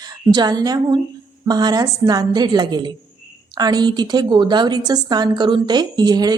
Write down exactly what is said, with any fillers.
जालन्याहून महाराज नांदेडला गेले आणि तिथे गोदावरीचं स्नान करून ते येहळे